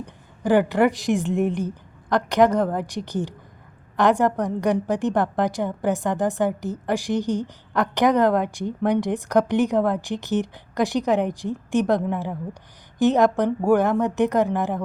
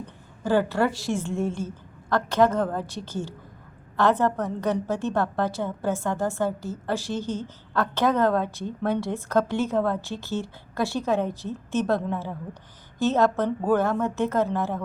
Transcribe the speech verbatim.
रटरट शिजलेली अख्ख्या गव्हाची खीर. आज आपण गणपती बाप्पाच्या प्रसादासाठी अशी ही अख्ख्या गव्हाची म्हणजेच खपली गव्हाची खीर कशी करायची ती बघणार आहोत. ही आपण गुळामध्ये करणार आहोत.